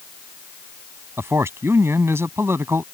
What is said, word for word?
A forced union is a political